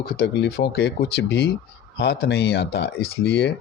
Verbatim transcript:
दुख तकलीफ़ों के कुछ भी हाथ नहीं आता। इसलिए